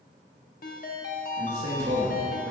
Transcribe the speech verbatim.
In the same moment,